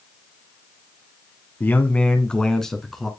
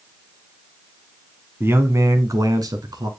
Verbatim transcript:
The young man glanced at the clock.